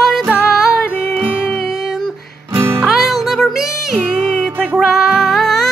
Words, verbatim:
I'll never meet a grand